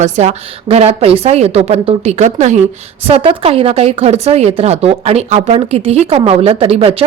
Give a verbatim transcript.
समस्या, घरात पैसा येतो पण तो टिकत नाही, सतत काही ना काही खर्च येत राहतो आणि आपण कितीही कमावलं तरी बचत